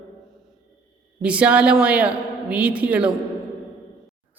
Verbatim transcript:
വിശാലമായ വീഥികളും